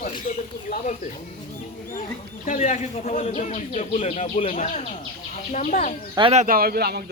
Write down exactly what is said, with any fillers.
লাভ আছে খালি একই কথা বলে যে বলে না বলে না নাম্বার হ্যাঁ না দাও আমাকে